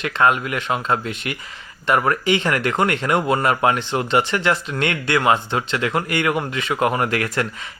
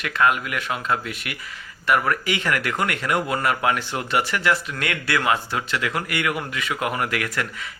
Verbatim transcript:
খাল বিলের সংখ্যা বেশি। তারপরে এইখানে দেখুন, এখানেও বন্যার পানি স্রোত যাচ্ছে, জাস্ট নেট দিয়ে মাছ ধরছে। দেখুন এইরকম দৃশ্য কখনো দেখেছেন?